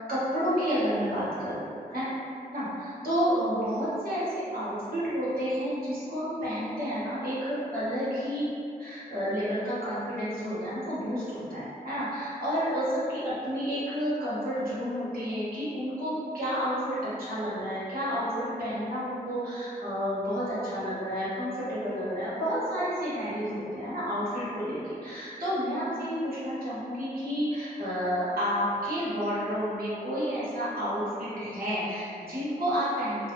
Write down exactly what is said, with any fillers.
कपड़ों की अगर मैं बात करूँ, है ना? तो अ, बहुत से ऐसे आउटफिट होते हैं जिसको हम पहनते हैं ना, एक अलग ही लेवल का कॉन्फिडेंस जो होता है ना वो बूस्ट होता है है ना? और अ, सबकी अपनी एक कंफर्ट जोन होती है कि उनको क्या आउटफिट अच्छा लग रहा है, क्या आउटफिट पहनना उनको अ, बहुत अच्छा लग रहा है, कंफर्टेबल लग रहा है। बहुत सारे सिनेरियोज होते हैं ना आउटफिट को लेके। तो मैं आपसे ये पूछना चाहूंगी कि अ, आपके वार्डरोब में कोई ऐसा आउटफिट है जिनको आप पहनते